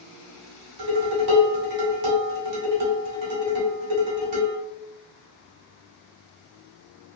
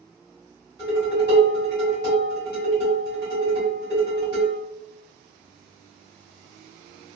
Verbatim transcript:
(no speech)